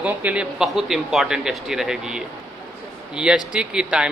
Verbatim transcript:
लोगों के लिए बहुत इम्पॉर्टेंट एस टी रहेगी ये। ये एस टी की टाइम